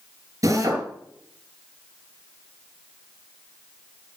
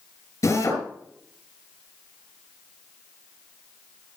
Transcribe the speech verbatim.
(no speech)